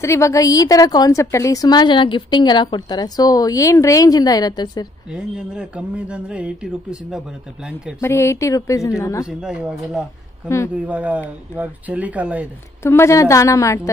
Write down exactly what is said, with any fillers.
Sir ಇವಾಗ ಈ ತರ ಕಾನ್ಸೆಪ್ಟ್ ಅಲ್ಲಿ ಸುಮಾರು ಜನ ಗಿಫ್ಟಿಂಗ್ ಎಲ್ಲ ಕೊಡ್ತಾರೆ. ಸೊ ಏನ್ ರೇಂಜ್ ಇಂದ ಇರುತ್ತೆ ಸರ್? ರೇಂಜ್ ಅಂದ್ರೆ ಕಮ್ಮಿ ಅಂದ್ರೆ ಏಯ್ಟಿ ರುಪೀಸ್ ಇಂದ ಬರುತ್ತೆ ಬ್ಲಾಂಕೆಟ್. ಬರೀ ಏಯ್ಟಿ ರುಪೀಸ್ ಇಂದ ಇವಾಗೆಲ್ಲ ಕಮ್ಮಿದು. ಇವಾಗ ಇವಾಗ ಚಳಿಕಾಲ ಇದೆ, ತುಂಬಾ ಜನ ದಾನ ಮಾಡ್ತಾರೆ.